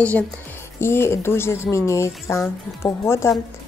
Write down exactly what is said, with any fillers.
І дуже змінюється погода,